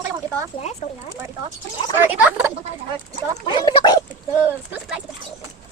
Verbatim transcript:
Ito, yes, go in. Or ito. Or ito. Or ito. Or ito. Or ito.